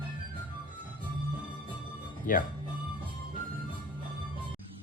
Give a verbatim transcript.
Як?